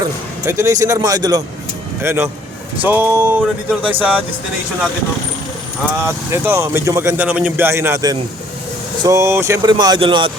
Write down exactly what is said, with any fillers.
Ito na yung Sinar mga idol, oh. Ayan, oh. So, nandito na tayo sa destination natin, oh. At ito, medyo maganda naman yung biyahe natin. So, syempre mga idol, at